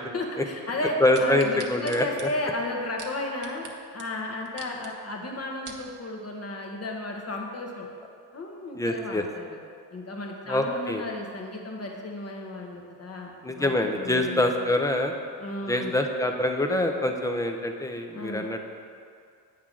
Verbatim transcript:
అదే ఆహ్, వ్యవసాయం ఎక్కువగా చేయకుండా. చేస్తే అదొక రకమైన ఆహ్, అంత అ అభిమానంతో కూడుకున్న ఇదనమాట సంతోషం. హ్మ్. యెస్. యెస్. ఇంకేమక్కర్లేదు. ఇంకా మనకి చాలా ఓకే. మందున్నారు సంగీతం పరిచయమైన వాళ్ళు కదా! నిజమే అండి. మనకి 'జేసుదాస్' గారా హ్మ్. 'జేసుదాస్' గాత్రం గూడా కొంచెం ఏంటంటే హ్మ్. మీరన్నట్టు